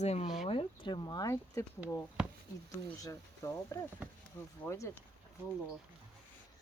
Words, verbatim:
Зимою тримають тепло і дуже добре виводять вологу.